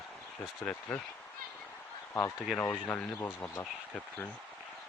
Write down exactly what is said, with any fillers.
restore ettiler. Altı gene orijinalini bozmadılar köprünün.